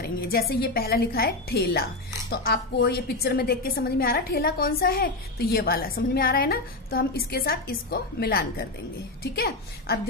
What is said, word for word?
करेंगे। जैसे ये पहला लिखा है ठेला, तो आपको ये पिक्चर में देख के समझ में आ रहा है ठेला कौन सा है, तो ये वाला समझ में आ रहा है ना, तो हम इसके साथ इसको मिलान कर देंगे। ठीक है, अब